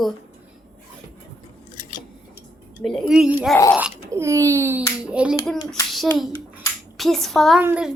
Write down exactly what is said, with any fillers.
Böyle ıy, ıy, elledim şey pis falandır